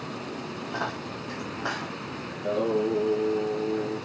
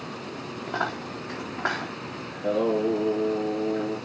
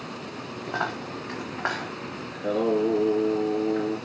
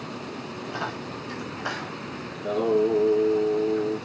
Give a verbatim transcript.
Hello.